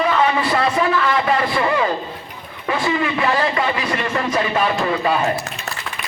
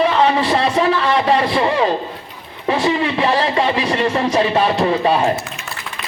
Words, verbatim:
अनुशासन आदर्श हो, उसी विद्यालय का विश्लेषण चरितार्थ होता है।